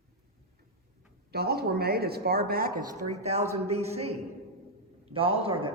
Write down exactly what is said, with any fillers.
Dolls were made as far back as three thousand B C. Dolls are the